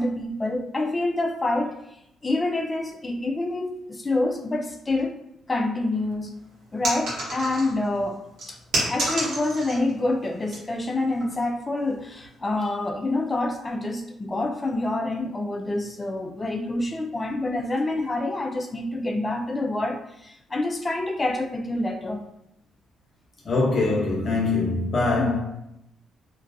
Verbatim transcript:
the people. I feel the fight, even if it's even if slows, but still continues, right? And uh, actually, it was a very good discussion and insightful, uh, you know, thoughts I just got from your end over this uh, very crucial point. But as I'm in hurry, I just need to get back to the work. I'm just trying to catch up with you later. Okay, okay. Thank you. Bye.